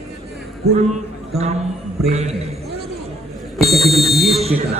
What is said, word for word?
Cool, calm brain. এটা কিন্তু BS সেটা